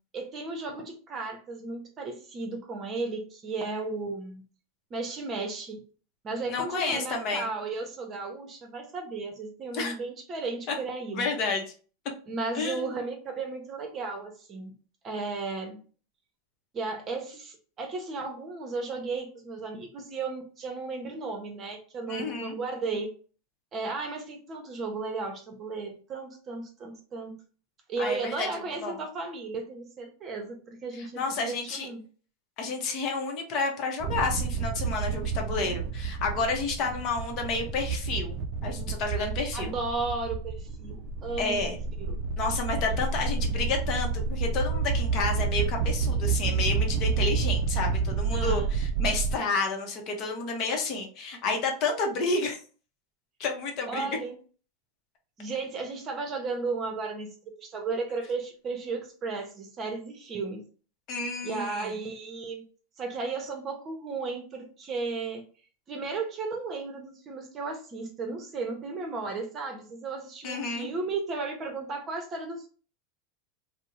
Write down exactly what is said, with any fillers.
E tem um jogo de cartas muito parecido com ele, que é o Mexe Mexe. Mas aí, Não como conheço é Natal também. E eu sou gaúcha, vai saber. Às vezes tem um nome bem diferente por aí. Né? Verdade. Mas o Rummikub é muito legal, assim. É... E a, esses... é que, assim, alguns eu joguei com os meus amigos e eu já não lembro o nome, né? Que eu não, uhum. não guardei. É... Ai, mas tem tanto jogo legal de tabuleiro. Tanto, tanto, tanto, tanto. E Ai, eu ia adorar conhecer a tua família, tenho certeza. Porque a gente... Nossa, a gente... A gente se reúne pra, pra jogar, assim, no final de semana, jogo de tabuleiro. Agora a gente tá numa onda meio perfil. A gente só tá jogando perfil. Adoro perfil. Amo é... perfil. Nossa, mas dá tanta... A gente briga tanto, porque todo mundo aqui em casa é meio cabeçudo, assim, é meio metido inteligente, sabe? Todo mundo mestrado, não sei o que, todo mundo é meio assim. Aí dá tanta briga. Dá muita briga. Olha, gente, a gente tava jogando um agora nesse grupo de tabuleiro, que era Perfil Express, de séries e filmes. Hum. E aí... Só que aí eu sou um pouco ruim, porque... Primeiro que eu não lembro dos filmes que eu assisto, eu não sei, não tenho memória, sabe? Se eu assistir um uhum. filme, você vai me perguntar qual é a história do filme.